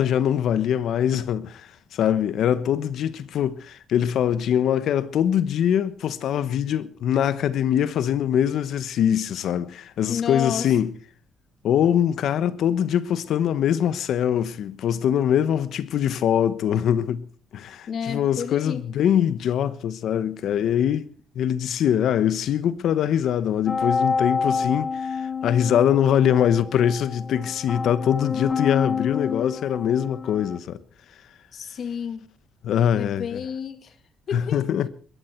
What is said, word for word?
já não valia mais, sabe? Era todo dia, tipo, ele falou, tinha uma que era todo dia postava vídeo na academia fazendo o mesmo exercício, sabe? Essas coisas Nossa. assim. Ou um cara todo dia postando a mesma selfie, postando o mesmo tipo de foto. Tipo, É, umas por coisas aí. bem idiotas, sabe, cara? E aí ele disse, ah, eu sigo pra dar risada, mas depois de um tempo assim, a risada não valia mais o preço de ter que se irritar todo dia, tu ia abrir o negócio e era a mesma coisa, sabe? Sim, Ah, é é, cara. bem.